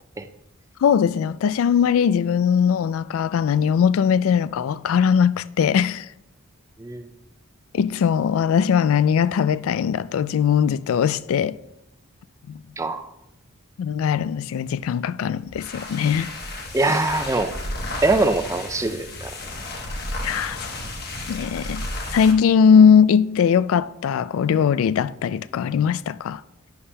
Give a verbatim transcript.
え、そうですね。私あんまり自分のお腹が何を求めてるのかわからなくて、うん、いつも私は何が食べたいんだと自問自答してあ、考えるんですよ。時間かかるんですよね。いやー、でも、選ぶのも楽しいですから。いやー、そうですね。最近行ってよかったこう料理だったりとかありましたか？